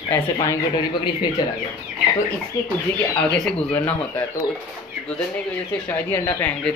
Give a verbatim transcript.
ऐसे पानी की कटोरी पकड़ी फिर चला गया। तो इसके कुज्जे के आगे से गुजरना होता है, तो गुजरने की वजह से शायद ही अंडा फेंक देता